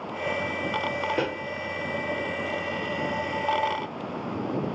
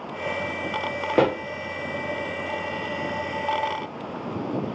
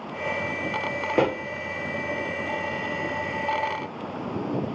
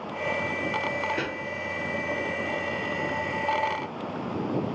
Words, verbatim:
(no speech)